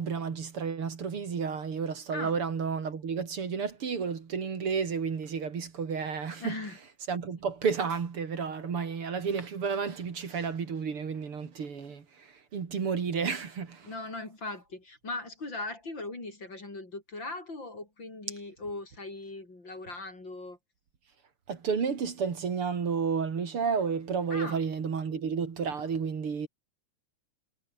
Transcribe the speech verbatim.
laurea magistrale in astrofisica e ora sto Ah, lavorando alla pubblicazione di un articolo, tutto in inglese, quindi sì, capisco che è sempre un po' pesante, però ormai alla fine più vai avanti più ci fai l'abitudine, quindi non ti intimorire. no, no, infatti. Ma scusa, articolo, quindi stai facendo il dottorato o quindi o stai lavorando? Attualmente sto insegnando al liceo e però voglio Ah, fare le domande per i dottorati, quindi